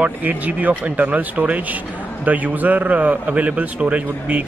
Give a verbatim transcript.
Got eight G B of internal storage. The user uh, available storage would be